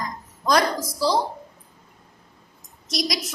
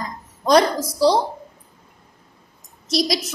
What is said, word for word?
और उसको keep it